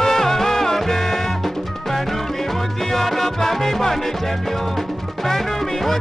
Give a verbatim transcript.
Pẹ̀lú mi mo ti ọlọ́pàá mi bọ̀ ní tẹ̀mí o. Pẹ̀lú mi mo